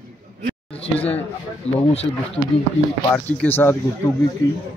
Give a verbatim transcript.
चीज़ें लोगों से गुफ्तगू की, पार्टी के साथ गुफ्तगू की।